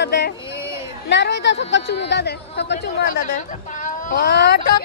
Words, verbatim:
돼. 나로이다 석가 주무다 돼. 석가 주무한다 돼. 어,